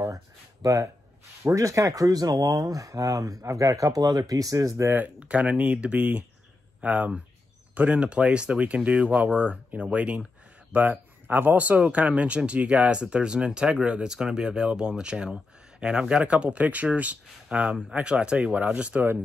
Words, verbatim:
But we're just kind of cruising along. Um, I've got a couple other pieces that kind of need to be um, put into place that we can do while we're, you know, waiting. But I've also kind of mentioned to you guys that there's an Integra that's going to be available on the channel. And I've got a couple pictures. Um, actually, I'll tell you what, I'll just throw it in